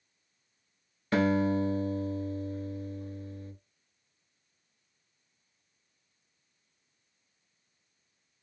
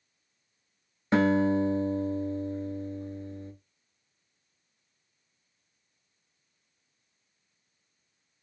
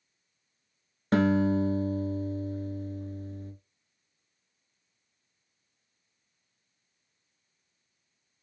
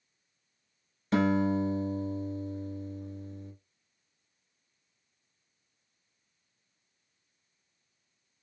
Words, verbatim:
(no speech)